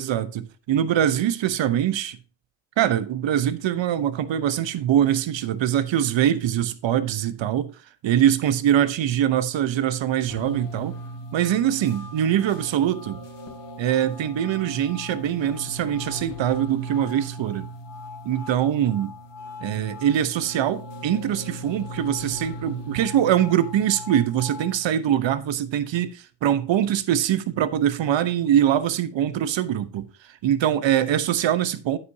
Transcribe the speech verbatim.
Exato. E no Brasil, especialmente, cara, o Brasil teve uma, uma campanha bastante boa nesse sentido. Apesar que os vapes e os pods e tal, eles conseguiram atingir a nossa geração mais jovem e tal. Mas ainda assim, em um nível absoluto, é, tem bem menos gente, é bem menos socialmente aceitável do que uma vez fora. Então, é, ele é social entre os que fumam, porque você sempre... Porque, tipo, é um grupinho excluído. Você tem que sair do lugar, você tem que ir para um ponto específico para poder fumar e, e lá você encontra o seu grupo. Então, é, é social nesse ponto.